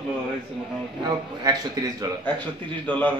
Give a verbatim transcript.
একশো তিরিশ ডলার একশো তিরিশ ডলার